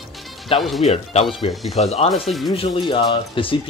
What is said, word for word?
That was weird. That was weird because honestly, usually uh, the C P